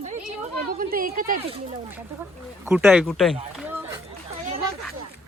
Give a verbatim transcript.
कुठं आहे कुठं आहे